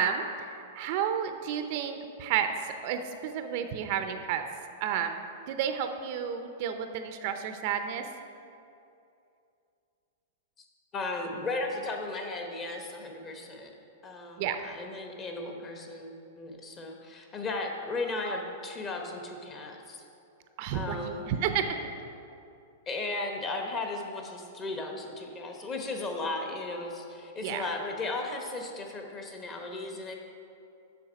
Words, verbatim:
Um, how do you think pets, and specifically if you have any pets, um, do they help you deal with any stress or sadness? Um, right off the top of my head, yes, one hundred percent. Um, Yeah. I'm an animal person, so I've got right now I have two dogs and two cats. Oh, lucky. Um, and I've had as much as three dogs and two cats, which is a lot, you know, it's it's a Yeah. lot, but they all have such different personalities, and I